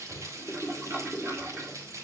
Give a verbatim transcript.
(no speech)